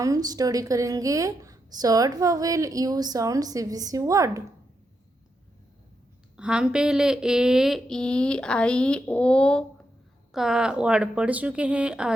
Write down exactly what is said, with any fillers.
हम स्टडी करेंगे short Wavell you sound CBC word. हम पहले ए ई आई ओ का वर्ड पढ़ चुके हैं।